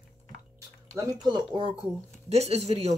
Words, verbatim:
Let me pull an oracle. This is video